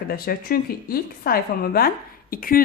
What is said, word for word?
arkadaşlar. Çünkü ilk sayfamı ben iki yüz